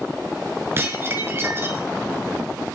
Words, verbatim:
(no speech)